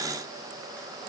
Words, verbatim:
(no speech)